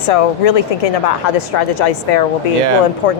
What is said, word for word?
So really thinking about how to strategize there will be yeah. will important.